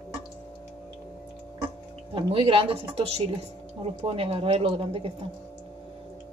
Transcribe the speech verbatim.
Están muy grandes estos chiles, no los puedo ni agarrar de lo grande que están.